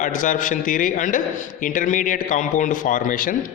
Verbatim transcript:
adsorption theory and intermediate compound formation